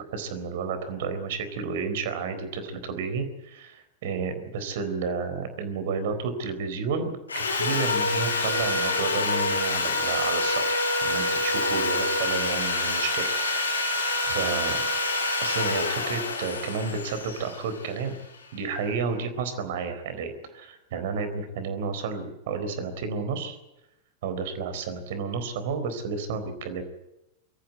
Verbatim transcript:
باحس إن الولد عنده أي مشاكل وينشأ عادي طفل طبيعي. آآ بس ال الموبايلات والتلفزيون كفيلة إن هي تطلّع الموضوع ده منّي على ال على السطح، إن أنتِ تشوفي الولاد فعلًا يعمل مشكلة. ف أصل هي فكرة كمان بتسبب تأخُّر الكلام، دي حقيقة ودي حاصلة معايا حاليًا. يعني أنا ابني حاليًا وصل حوالي سنتين ونُص أو داخل على السنتين ونُص أهو، بس لسه ما بيتكلمش.